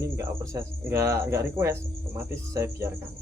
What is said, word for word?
ini nggak proses nggak nggak request, otomatis saya biarkan.